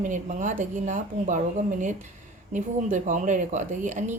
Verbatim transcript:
minute manga dagi na pung baro ga minute nifu hum doi phawm le re ko dagi ani